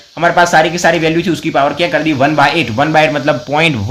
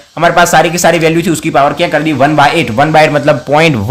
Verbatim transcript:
हमारे पास सारी की सारी वैल्यू थी, उसकी पावर क्या कर दी one by eight. One by eight मतलब पॉइंट